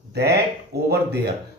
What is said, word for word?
that over there.